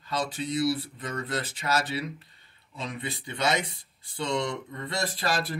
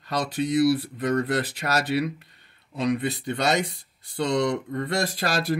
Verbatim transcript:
how to use the reverse charging on this device. So reverse charging